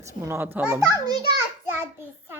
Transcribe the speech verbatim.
Bunu atalım. Tamam, video atacağız biz.